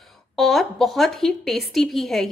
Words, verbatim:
और बहुत ही टेस्टी भी है।